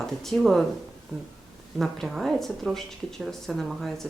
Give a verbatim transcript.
Тіло напрягається трошечки через це, намагається